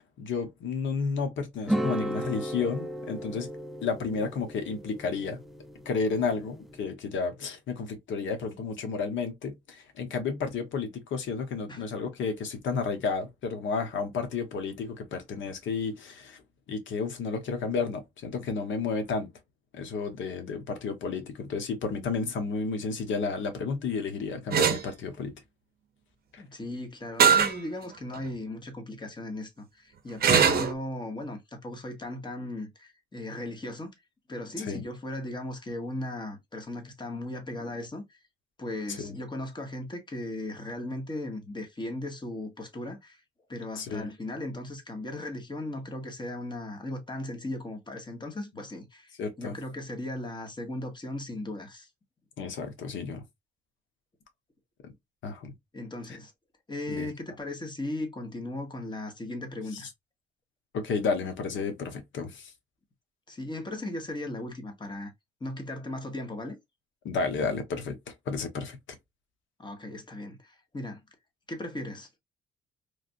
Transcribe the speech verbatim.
Yo no, no pertenezco como a ninguna religión, entonces la primera como que implicaría creer en algo que, que ya me conflictuaría de pronto mucho moralmente. En cambio, el partido político siento que no, no es algo que, que estoy tan arraigado, pero como a, a un partido político que pertenezca y, y que uf, no lo quiero cambiar, no, siento que no me mueve tanto eso de, de un partido político. Entonces sí, por mí también está muy, muy sencilla la, la pregunta y elegiría cambiar mi partido político. Sí, claro. Sí, digamos que no hay mucha complicación en esto. Y aparte yo, bueno, tampoco soy tan, tan eh, religioso, pero sí, si Sí, yo fuera, digamos que una persona que está muy apegada a eso, pues sí, yo conozco a gente que realmente defiende su postura, pero hasta el sí, final, entonces cambiar de religión no creo que sea una, algo tan sencillo como parece. Entonces, pues sí, yo cierto. creo que sería la segunda opción sin dudas. Exacto, sí, yo. Ajá, Entonces, eh, ¿qué te listo. parece si continúo con la siguiente pregunta? Ok, dale, me parece perfecto. Sí, me parece que ya sería la última para no quitarte más tu tiempo, ¿vale? Dale, dale, perfecto. Parece perfecto. Ok, está bien. Mira, ¿qué prefieres?